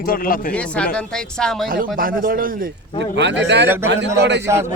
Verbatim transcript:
हे साधारणतः एक सहा महिन्यापर्यंत